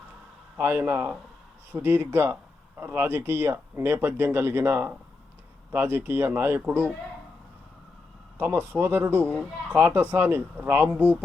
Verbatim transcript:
ఆయన సుదీర్ఘ రాజకీయ నేపథ్యం కలిగిన రాజకీయ నాయకుడు. తమ సోదరుడు కాటసాని రాంభూపాల్